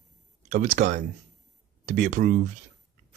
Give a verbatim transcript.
of its kind to be approved